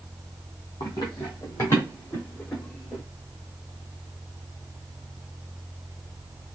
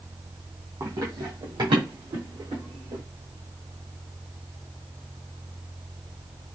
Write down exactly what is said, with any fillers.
(no speech)